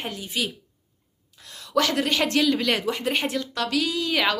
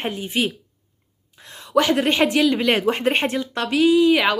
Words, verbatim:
بحال اللي فيه واحد الريحه ديال البلاد، واحد الريحه ديال الطبيعه،